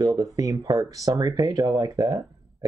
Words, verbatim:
build a theme park summary page. I like that.